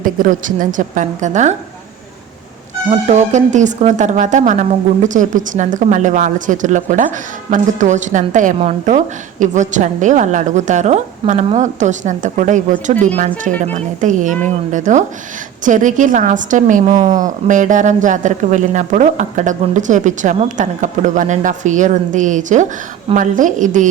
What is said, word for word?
దగ్గర వచ్చిందని చెప్పాను కదా. టోకెన్ తీసుకున్న తర్వాత మనము గుండు చేయించినందుకు మళ్ళీ వాళ్ళ చేతుల్లో కూడా మనకు తోచినంత అమౌంట్ ఇవ్వచ్చు అండి. వాళ్ళు అడుగుతారు, మనము తోచినంత కూడా ఇవ్వచ్చు. డిమాండ్ చేయడం అనేది ఏమీ ఉండదు. చెర్రీకి లాస్ట్ టైం మేము మేడారం జాతరకి వెళ్ళినప్పుడు అక్కడ గుండు చేయించాము. తనకు అప్పుడు వన్ అండ్ హాఫ్ ఇయర్ ఉంది ఏజ్. మళ్ళీ ఇది